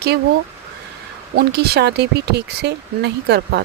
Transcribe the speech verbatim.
कि वो उनकी शादी भी ठीक से नहीं कर पाते।